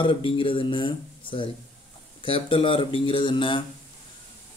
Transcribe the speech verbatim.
R அப்படிங்கிறது என்ன? Sorry, capital R அப்படிங்கிறது என்ன?